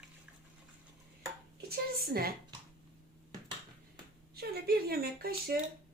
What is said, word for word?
İçerisine şöyle bir yemek kaşığı